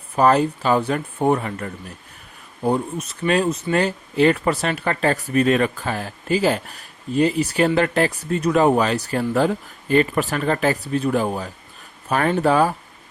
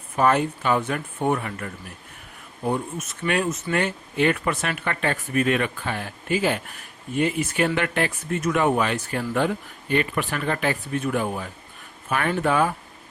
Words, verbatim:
Five thousand four hundred में, और उसमें उसने एट परसेंट का टैक्स भी दे रखा है। ठीक है, ये इसके अंदर टैक्स भी जुड़ा हुआ है, इसके अंदर एट परसेंट का टैक्स भी जुड़ा हुआ है। Find the